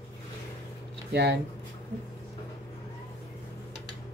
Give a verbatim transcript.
Yan.